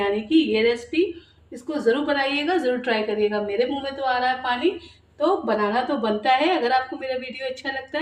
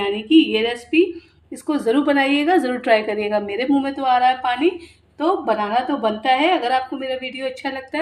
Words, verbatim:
यानी कि ये रेसिपी इसको ज़रूर बनाइएगा, ज़रूर ट्राई करिएगा। मेरे मुंह में तो आ रहा है पानी, तो बनाना तो बनता है। अगर आपको मेरा वीडियो अच्छा लगता है